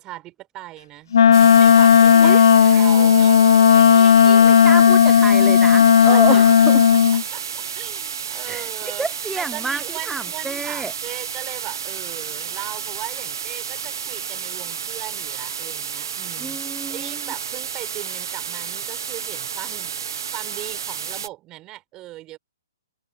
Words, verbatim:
ชาธิปไตยนะในความคิดของเราเนาะนี่ไม่กล้าพูดจากใจเลยนะเออนี่ก็เสี่ยงมากที่ถามเจ้เจ้ก็เลยแบบเออเล่าเพราะว่าอย่างเจ้ก็จะคุยกันในวงเพื่อนอยู่ละอะไรเงี้ยนี่แบบเพิ่งไปจีนกันกลับมานี่ก็คือเห็นความความดีของระบบนั้นน่ะเออเดี๋ยว